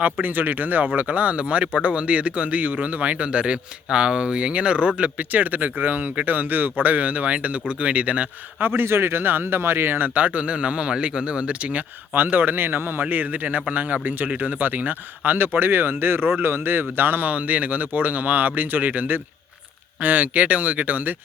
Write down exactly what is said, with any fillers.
அப்படின்னு சொல்லிட்டு வந்து அவ்வளோக்கெல்லாம் அந்த மாதிரி புடவை வந்து எதுக்கு வந்து இவர் வந்து வாங்கிட்டு வந்தார், எங்கேனா ரோட்டில் பிச்சை எடுத்துகிட்டு இருக்கிறவங்ககிட்ட வந்து புடவை வந்து வாங்கிட்டு வந்து கொடுக்க வேண்டியது தானே அப்படின்னு சொல்லிட்டு வந்து அந்த மாதிரியான தாட் வந்து நம்ம மல்லிக்கு வந்து வந்துருச்சுங்க. வந்த உடனே நம்ம மல்லி இருந்துட்டு என்ன பண்ணாங்க அப்படின்னு சொல்லிட்டு வந்து பார்த்திங்கன்னா அந்த புடவையை வந்து ரோட்டில் வந்து தானமாக வந்து எனக்கு வந்து போடுங்கம்மா அப்படின்னு சொல்லிட்டு வந்து கேட்டவங்க கிட்ட வந்து